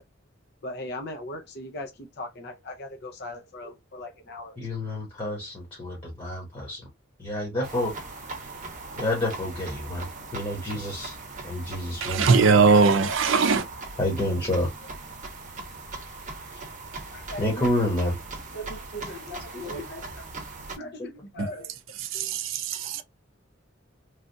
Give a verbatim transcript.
But hey, I'm at work, so you guys keep talking. I, I gotta go silent for a, for like an hour or two. Human person to a divine person. Yeah, I definitely, yeah, I definitely get you, man. You know, Jesus and Jesus. Man. Yo, how you doing, Joe? Make a room, man.